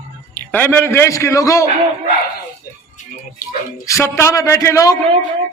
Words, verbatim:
ऐ मेरे देश के लोगों, सत्ता में बैठे लोग